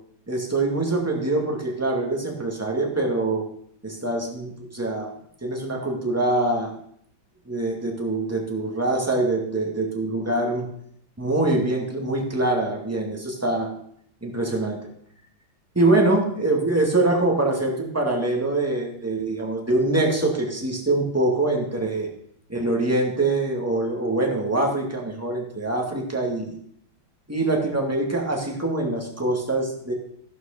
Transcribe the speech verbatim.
Estoy muy sorprendido porque, claro, eres empresaria, pero estás, o sea, tienes una cultura de, de tu, de tu raza y de, de- de tu lugar muy bien, muy clara. Bien, eso está impresionante. Y bueno, eh, eso era como para hacerte un paralelo de, de, digamos, de un nexo que existe un poco entre el Oriente o, o bueno, o África, mejor, entre África y, y Latinoamérica, así como en las costas